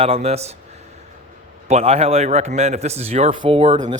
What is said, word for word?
on this. But I highly recommend, if this is your Ford and this